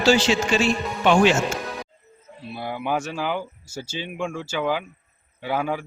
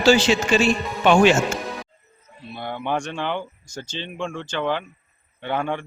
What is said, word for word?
तो शेतकरी पाहूयात. माझं नाव सचिन बंडू चव्हाण, राहणार